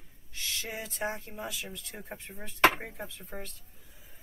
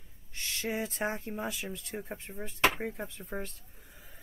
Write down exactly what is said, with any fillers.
Shiitake mushrooms, two cups reversed, three cups reversed.